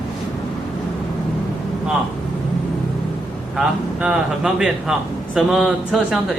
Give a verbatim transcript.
啊，好，那很方便哈。什么车厢的